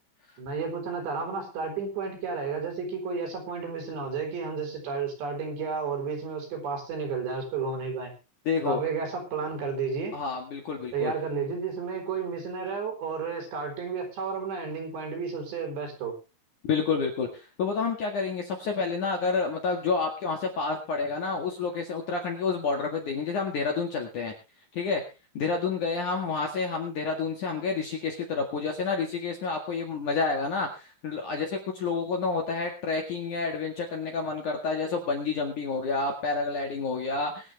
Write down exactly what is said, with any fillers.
मैं ये पूछना चाह रहा हूँ अपना स्टार्टिंग पॉइंट क्या रहेगा, जैसे कि कोई ऐसा पॉइंट मिस ना हो जाए कि हम जैसे स्टार्टिंग किया और बीच में उसके पास से निकल जाए, उस पर घूम नहीं पाए। तो देखो। आप एक ऐसा प्लान कर दीजिए, हाँ बिल्कुल बिल्कुल। तैयार कर लीजिए जिसमें कोई मिस न रहे हो और स्टार्टिंग भी अच्छा हो और अपना एंडिंग पॉइंट भी सबसे बेस्ट हो। बिल्कुल बिल्कुल। तो बताओ हम क्या करेंगे, सबसे पहले ना अगर मतलब जो आपके वहां से पास पड़ेगा ना उस लोकेशन उत्तराखंड के उस बॉर्डर पे देंगे। जैसे हम देहरादून चलते हैं, ठीक है। देहरादून गए हम, वहां से हम देहरादून से हम गए ऋषिकेश की तरफ को। जैसे ना ऋषिकेश में आपको ये मजा आएगा ना, जैसे कुछ लोगों को ना होता है ट्रैकिंग या एडवेंचर करने का मन करता है, जैसे बंजी जंपिंग हो गया, पैराग्लाइडिंग हो गया,